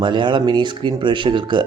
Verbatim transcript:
മലയാള mini screen പ്രേക്ഷകർക്ക്